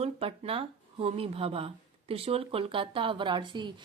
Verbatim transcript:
Patna Homi Bhabha, Trishul Kolkata Varanasi,